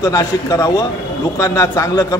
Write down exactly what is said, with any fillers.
नाशिक करावं, लोकांना चांगलं कमी